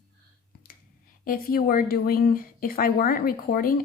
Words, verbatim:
If you were doing, if I weren't recording,